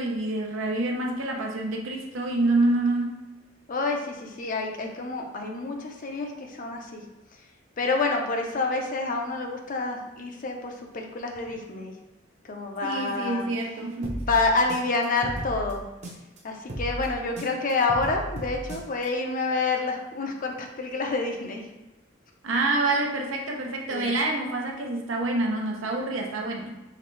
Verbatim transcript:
y revive más que la pasión de Cristo y no, no, no, no. Ay, sí, sí, sí, hay, hay como, hay muchas series que son así. Pero bueno, por eso a veces a uno le gusta irse por sus películas de Disney. Como va, sí, sí, es cierto. Para alivianar todo. Así que bueno, yo creo que ahora, de hecho, voy a irme a ver las, unas cuantas películas de Disney. Ah, vale, perfecto, perfecto. Ve la de Mufasa que sí está buena, no, no está aburrida, está buena.